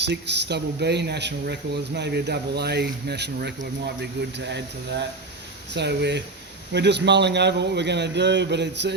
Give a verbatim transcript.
Six double B national records, maybe a double A national record might be good to add to that. So we're we're just mulling over what we're going to do, but it's